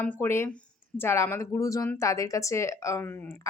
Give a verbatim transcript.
নাম করে যারা আমাদের গুরুজন তাদের কাছে